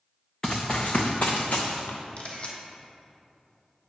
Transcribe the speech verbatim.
(no speech)